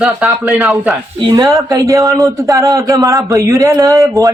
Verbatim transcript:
તાપ લઈને આવતા એને કહી દેવાનું હતું તારે કે મારા ભાઈઓ રે ને